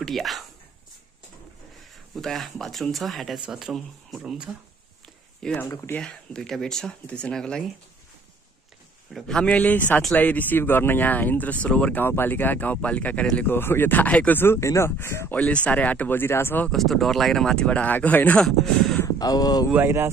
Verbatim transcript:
कुटिया उता बाथरूम छ अट्याच बाथरूम रुम छ यो हाम्रो कुटिया दुईटा बेड छ दुईजनाको लागि हामी अहिले साथीलाई रिसिभ गर्न यहाँ इन्द्र सरोवर गाउँपालिका गाउँपालिका कार्यालयको यता आएको छु हैन अहिले साढे आठ बजिरहेछ कस्तो डर लागेर माथिबाट आएको हैन अब उ आइरा